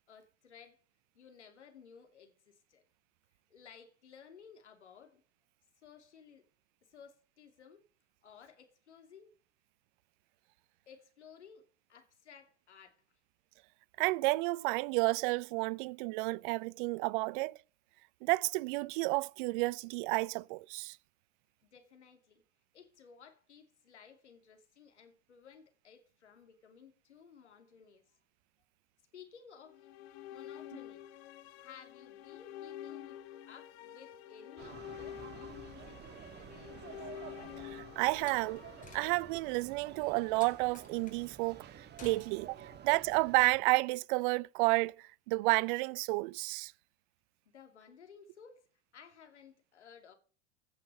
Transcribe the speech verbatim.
a thread you never knew existed, like learning about social, socialism or exploring, exploring abstract art. And then you find yourself wanting to learn everything about it. That's the beauty of curiosity, I suppose. Definitely. It's what keeps life interesting and prevent it from becoming too monotonous. Speaking of monotony, have you been keeping up with any of the new music releases? I have. I have been listening to a lot of indie folk lately. That's a band I discovered called The Wandering Souls. The Wandering Souls? I haven't heard of.